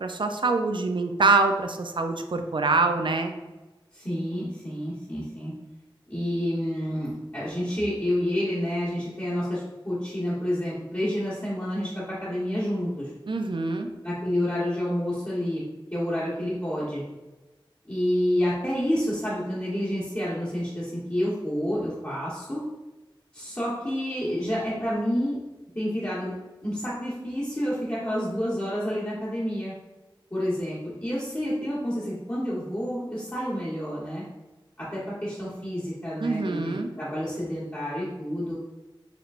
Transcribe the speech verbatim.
Para sua saúde mental, para sua saúde corporal, né. Sim, sim, sim, sim. E, hum, a gente eu e ele, né, a gente tem a nossa rotina, por exemplo, três dias na semana a gente vai para academia juntos, Uhum. naquele horário de almoço ali, que é o horário que ele pode. E até isso, sabe, eu tenho negligenciado no sentido, assim, que eu vou, eu faço, só que já é para mim tem virado um sacrifício eu ficar aquelas duas horas ali na academia, por exemplo. E eu sei, eu tenho a consciência que quando eu vou, eu saio melhor, né, até para a questão física, né, de de Uhum. trabalho sedentário e tudo.